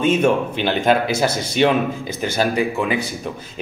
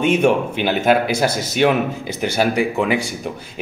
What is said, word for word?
podido finalizar esa sesión estresante con éxito.